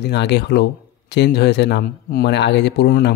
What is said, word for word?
দিন আগে হলেও চেঞ্জ হয়েছে নাম, মানে আগে যে পুরনো নাম